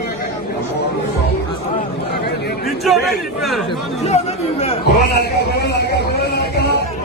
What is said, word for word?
Nicyo benim be. Nicyo benim be.